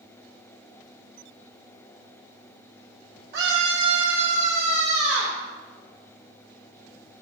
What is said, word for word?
(no speech)